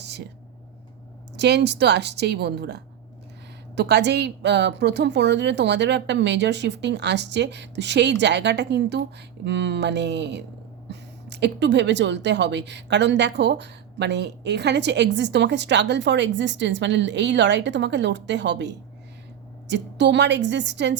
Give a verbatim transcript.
আসছে, চেঞ্জ তো আসছেই বন্ধুরা। তো কাজেই প্রথম পনেরো দিনে তোমাদেরও একটা মেজর শিফটিং আসছে। তো সেই জায়গাটা কিন্তু মানে একটু ভেবে চলতে হবে, কারণ দেখো মানে এখানে যে এক্সিস্ট, তোমাকে স্ট্রাগল ফর এক্সিস্টেন্স, মানে এই লড়াইটা তোমাকে লড়তে হবে যে তোমার এক্সিস্টেন্স